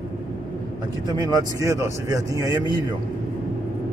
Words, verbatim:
Aqui também no lado esquerdo, ó, esse verdinho aí é milho.